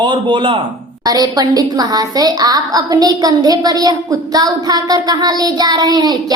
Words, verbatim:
और बोला, अरे पंडित महाशय, आप अपने कंधे पर यह कुत्ता उठाकर कहाँ ले जा रहे हैं? क्या